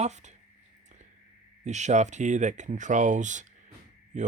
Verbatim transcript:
shaft. This shaft here that controls your